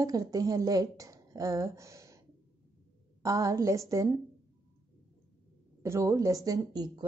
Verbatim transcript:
करते हैं late are less than row less than equal